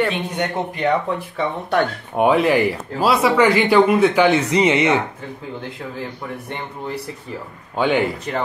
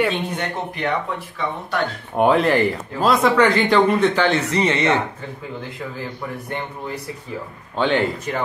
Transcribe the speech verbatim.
Quem quiser copiar pode ficar à vontade. Olha aí. Eu Mostra vou... pra gente algum detalhezinho aí. Tá, tranquilo. Deixa eu ver, por exemplo, esse aqui, ó. Olha aí. Vou tirar